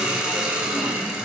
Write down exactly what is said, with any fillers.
(no speech)